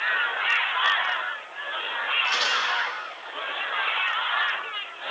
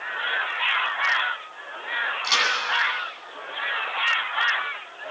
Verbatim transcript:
(no speech)